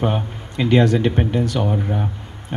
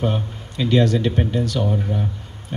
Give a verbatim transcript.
uh, India's independence or uh,